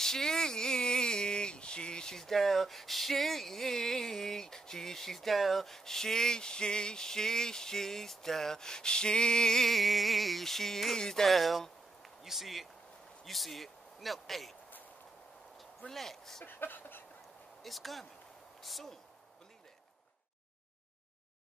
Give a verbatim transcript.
She, she, she's down. She, she, she's down. She, she, she, she's down. She, she's down. You see it. You see it. No, hey, relax. It's coming soon.